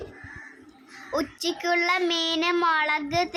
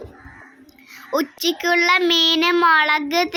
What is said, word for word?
ഉച്ചയ്ക്കുള്ള മീൻ മുളക്